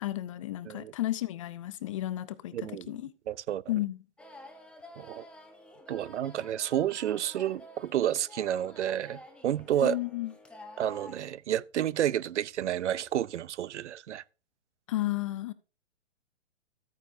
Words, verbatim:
あるので、なんかうん、楽しみがありますね。いろんなとこ行ったうん。時に。まあ、そうだね。うん。あとはなんかね、操縦することが好きなので、本当うは、ん。あのね、やってみたいけどできてないのは飛行機の操縦ですね。ああ、